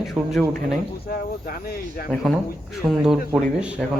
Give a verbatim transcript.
সূর্য উঠে নাই এখনো, সুন্দর পরিবেশ এখন।